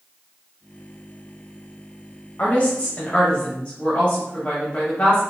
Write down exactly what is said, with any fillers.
Artists and artisans were also provided by the Basque